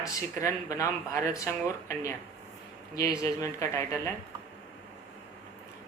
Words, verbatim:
शिखरन बनाम भारत संघ और अन्य, ये इस जजमेंट का टाइटल है।